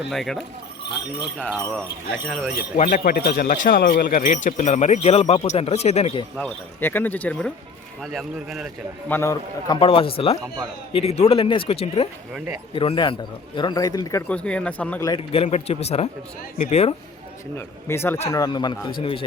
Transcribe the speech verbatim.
ఉన్నాయి ఇక్కడ one lakh forty thousand లక్ష నలభై వేలుగా రేట్ చెప్తున్నారు. మరి గెలలు బాగుపోతాయి అంటారా చేదానికి? ఎక్కడి నుంచి వచ్చారు మీరు? మన కంపాడు వాసస్తులా? వీటికి దూడలు ఎన్ని వేసుకొచ్చిండ్రు? ఈ రెండే అంటారు. ఎవరైనా రైతులు ఇంటికాడ కోసం సన్నగా లైట్ గెలం కట్టి చూపిస్తారా? మీ పేరు? చిన్నోడు. మీసాల చిన్నోడు అన్న మనకు తెలిసిన విషయం.